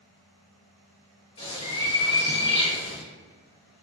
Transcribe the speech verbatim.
(no speech)